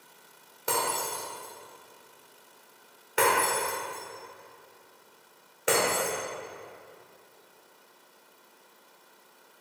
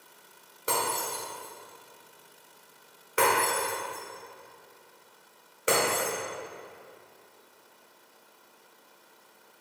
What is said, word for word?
(no speech)